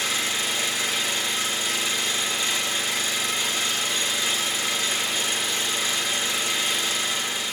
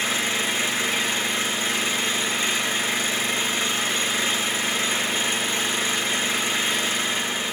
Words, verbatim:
(no speech)